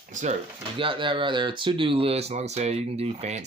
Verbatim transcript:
So you got that right there, to-do list. Like I said, you can do fancy